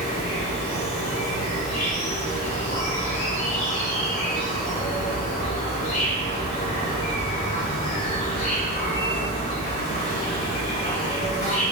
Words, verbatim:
(no speech)